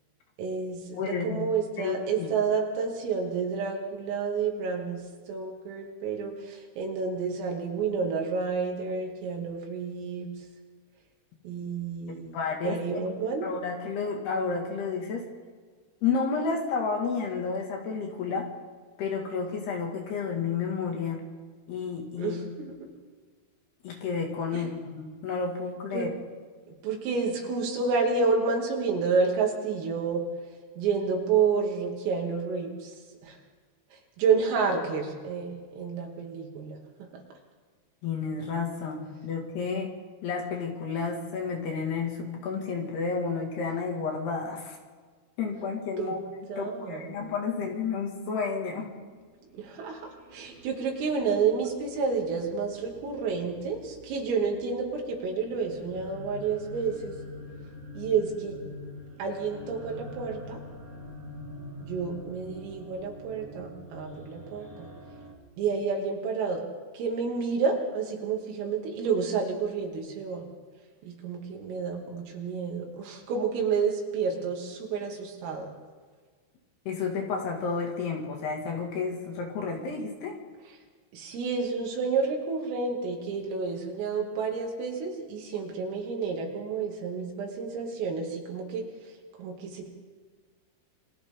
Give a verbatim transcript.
Es Bueno, como esta, esta eh, adaptación de Drácula de Bram Stoker, pero en donde sale Winona Ryder, Keanu Reeves me y Gary parece, Oldman. ahora que lo, ahora que lo dices, no me la estaba viendo esa película, pero creo que es algo que quedó en mi memoria y, y, y quedé con eso. No lo puedo Por- creer. Porque es justo Gary Oldman subiendo del castillo, yendo por Keanu Reeves. John Hacker eh, en la película. Tienes razón. Creo que las películas se meten en el subconsciente de uno y quedan ahí guardadas. En cualquier momento pueden Total. aparecer en un sueño. Yo creo que una de mis pesadillas más recurrentes, que yo no entiendo por qué, pero lo he soñado varias veces, y es que alguien toca la puerta, yo me dirijo a la puerta, abro la puerta, y hay alguien parado que me mira así como fijamente y luego sale corriendo y se va. Y como que me da mucho miedo, como que me despierto súper asustada. Eso te pasa todo el tiempo, o sea, es algo que es recurrente, ¿dijiste? Sí, es un sueño recurrente que lo he soñado varias veces y siempre me genera como esa misma sensación, así como que, como que se